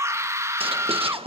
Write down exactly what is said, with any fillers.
(no speech)